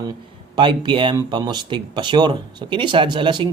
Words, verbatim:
five p m pamustig pasyor. So kini sad sa alas